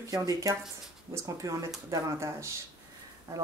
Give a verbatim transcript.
qui ont des cartes où est-ce qu'on peut en mettre davantage.